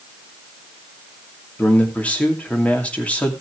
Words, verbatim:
During the pursuit, her master